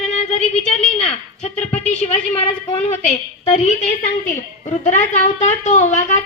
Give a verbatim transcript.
जरी विचारली ना छत्रपती शिवाजी महाराज कोण होते तरीही ते सांगतील रुद्राचा अवतार तो वाघाचा